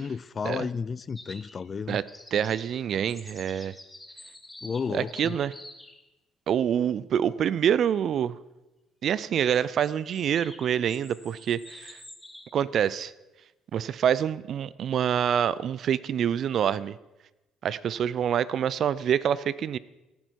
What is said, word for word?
mundo fala é, e ninguém se entende, talvez, né? É terra de ninguém. É, Ô, é aquilo, né? O, o, o primeiro... E assim, a galera faz um dinheiro com ele ainda, porque acontece, você faz um, um, uma, um fake news enorme. As pessoas vão lá e começam a ver aquela fake news.